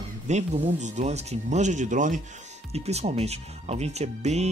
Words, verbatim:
dentro do mundo dos drones, quem manja de drone e principalmente alguém que é bem